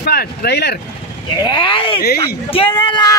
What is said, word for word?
Trailer. ¡Ey! ¡Quédala!